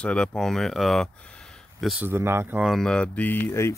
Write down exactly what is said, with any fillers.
set up on it. Uh, this is the Nikon uh, D eight